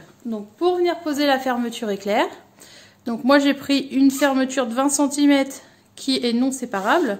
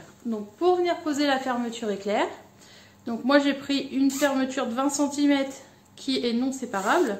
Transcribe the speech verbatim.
Donc pour venir poser la fermeture éclair, donc moi j'ai pris une fermeture de vingt centimètres qui est non séparable.